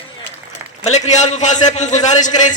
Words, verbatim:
मलिक रियाज वफा साहब को गुजारिश करें